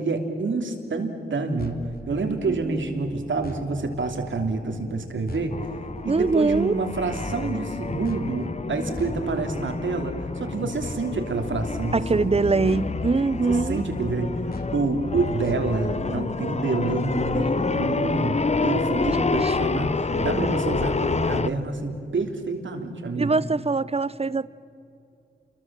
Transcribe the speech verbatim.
ele é instantâneo. Eu lembro que eu já mexi em outros tablets que você passa a caneta assim para escrever e uhum. depois de uma fração de segundo a escrita aparece na tela, só que você sente aquela fração. Aquele delay. Uhum. Você sente aquele delay. O, o dela não tem delay. Dá para você usar o caderno assim perfeitamente. E você falou que ela fez a